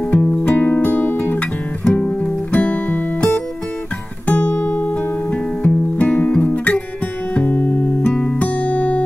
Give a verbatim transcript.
(no speech)